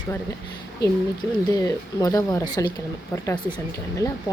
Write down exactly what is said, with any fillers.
பாருங்கள், இன்றைக்கி வந்து மொதல் வார சனிக்கிழமை, புரட்டாசி சனிக்கிழமையில்